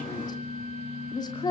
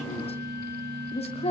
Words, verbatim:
It was clear